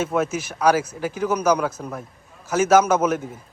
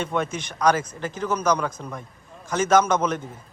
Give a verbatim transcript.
পঁয়ত্রিশ আর এক্স, এটা কিরকম দাম রাখছেন ভাই? খালি দামটা বলে দিবেন।